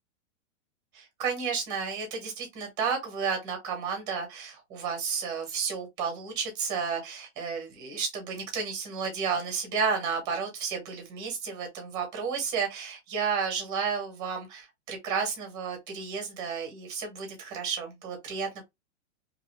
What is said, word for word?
Конечно, это действительно так. Вы одна команда, у вас, все получится, э, и чтобы никто не тянул одеяло на себя, а наоборот, все были вместе в этом вопросе. Я желаю вам прекрасного переезда, и все будет хорошо. Было приятно